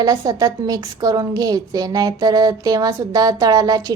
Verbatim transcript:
त्याला सतत मिक्स करून घ्यायचे, नाहीतर तेव्हा सुद्धा तळाला चिट